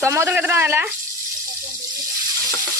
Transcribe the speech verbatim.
Tomato କେତେ ଟଙ୍କା ହେଲା?